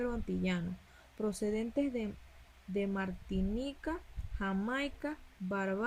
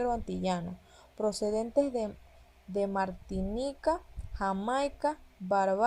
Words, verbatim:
antillano, procedentes de, de Martinica, Jamaica, Barbados,